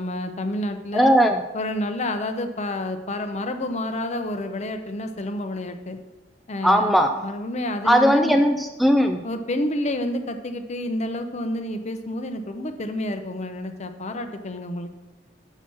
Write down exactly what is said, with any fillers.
நம்ம தமிழ்நாட்ல ஆ. ஒரு நல்ல அதாவது ப பர மரபு மாறாத ஒரு விளையாட்டுன்னா சிலம்ப விளையாட்டு. ஆமா. அ உண்மையா அதுல அது வந்து வந்து என் ம். ஒரு பெண் பிள்ளை வந்து கத்துக்கிட்டு இந்த அளவுக்கு வந்து நீங்க பேசும்போது எனக்கு ரொம்ப பெருமையா இருக்கு உங்கள நெனச்சா. பாராட்டுக்கள்ங்க உங்களுக்கு.